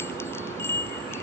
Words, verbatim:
(no speech)